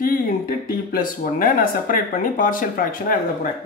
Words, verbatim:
t into t plus one நான் separate பண்ணி partial ஃபிராக்ஷனா எழுத போறேன்.